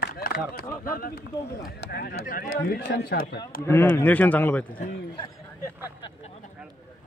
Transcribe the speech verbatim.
निरीक्षण शार्प आहे. निरीक्षण चांगलं पाहिजे.